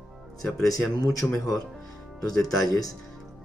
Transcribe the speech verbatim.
Se aprecian mucho mejor los detalles